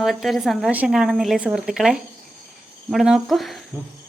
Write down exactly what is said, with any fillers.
മുഖത്തൊരു സന്തോഷം കാണുന്നില്ലേ സുഹൃത്തുക്കളെ? ഇങ്ങോട്ട് നോക്കൂ.